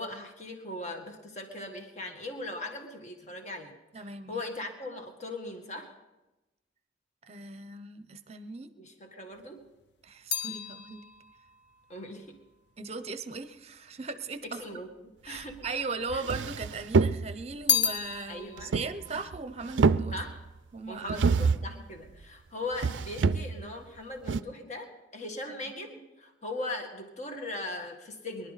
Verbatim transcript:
احكي لك هو باختصار كده بيحكي عن ايه، ولو عجبك يبقى اتفرجي عليه. تمام هو انت ماشي. عارفه هما ابطاله مين صح؟ أم، استني. مش فاكره برضو. سوري هقولك. قولي. انت قلتي اسمه ايه؟ عشان نسيت اكس اصلا. مراتي. ايوه اللي هو برضو كانت امينه خليل ايوه ووسام صح ومحمد ممدوح. صح. هما ومحمد ابطال. ممدوح صح كده. هو بيحكي ان هو محمد ممدوح ده هشام ماجد، هو دكتور آه، في السجن.